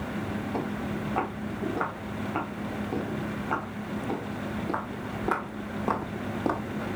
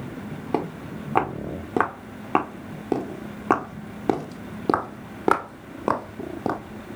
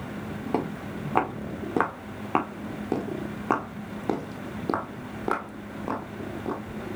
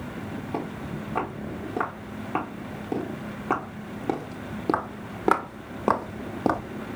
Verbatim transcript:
(no speech)